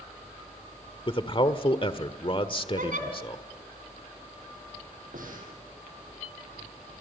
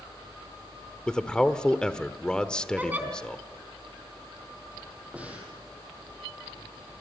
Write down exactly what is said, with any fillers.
With a powerful effort, Rod steadied himself.